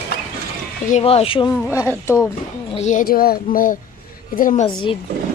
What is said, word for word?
ये वॉशरूम तो ये जो है इधर मस्जिद